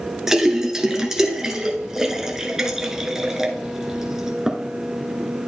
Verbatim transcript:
(no speech)